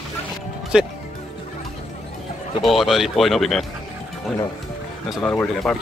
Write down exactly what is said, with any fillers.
Sit. Good boy, buddy. Boy, no big man. Oh no. That's a lot of work to that Barbie.